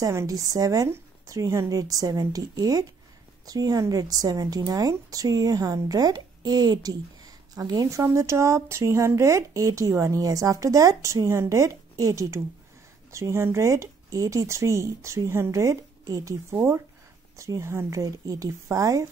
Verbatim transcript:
seventy-seven, three hundred seventy-eight, three hundred seventy-nine, three hundred eighty. Again from the top, three hundred eighty-one. Yes, after that three hundred eighty-two, three hundred eighty-three, three hundred eighty-four, three hundred eighty-five,